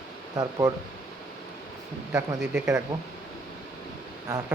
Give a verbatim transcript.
তারপর ঢাকনা দিয়ে ডেকে রাখবো। আর একটা